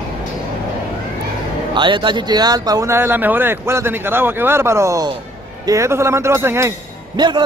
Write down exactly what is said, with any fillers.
Ahí está Chichigalpa, una de las mejores escuelas de Nicaragua. ¡Qué bárbaro! Y esto solamente lo hacen en miércoles.